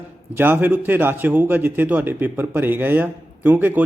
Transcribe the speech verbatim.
ਜਾਂ ਫਿਰ ਉੱਥੇ ਰਸ਼ ਹੋਊਗਾ ਜਿੱਥੇ ਤੁਹਾਡੇ ਪੇਪਰ ਭਰੇ ਗਏ ਆ, ਕਿਉਂਕਿ ਕੁਝ